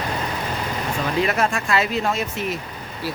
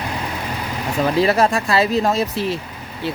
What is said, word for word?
สวัสดีแล้วก็ทักทายพี่น้อง เอฟ ซี อีก